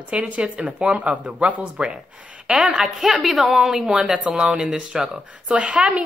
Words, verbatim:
potato chips in the form of the Ruffles brand. And I can't be the only one that's alone in this struggle. So it had me